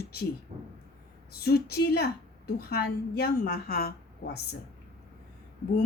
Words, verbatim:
suci. Sucilah Tuhan yang Maha Kuasa.